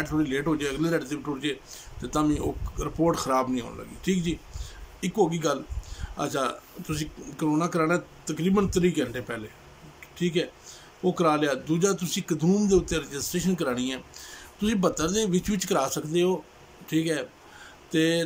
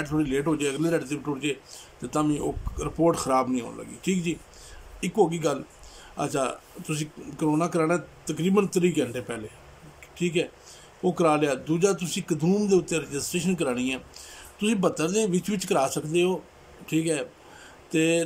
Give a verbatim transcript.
थोड़ी लेट हो जाए, अगले ध्याड़े शिफ्ट हो जाए तो तां भी रिपोर्ट खराब नहीं होने लगी। ठीक जी, एक होगी गल। अच्छा, तुसी करोना कराना तकरीबन त्रीह घंटे पहले, ठीक है, वो करा लिया। दूजा तुसी कदूम के उत्ते रजिस्ट्रेशन करानी है, तुसी बहत्तर दिन विच विच करा सकते हो, ठीक है। तो